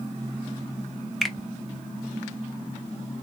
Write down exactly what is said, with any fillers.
(no speech)